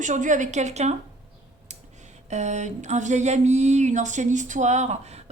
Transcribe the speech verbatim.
aujourd'hui avec quelqu'un, euh, un vieil ami, une ancienne histoire,